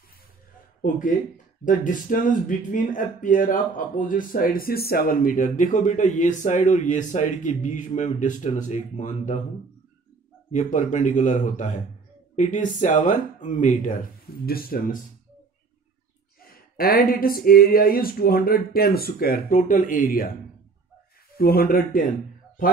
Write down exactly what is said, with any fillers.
Okay, the distance between a pair of opposite side से seven metre. देखो बेटा, ये साइड और ये साइड के बीच में डिस्टेंस एक मानता हूं, ये परपेंडिकुलर होता है, it is seven metre distance and it is area is two hundred ten square, total area two hundred ten.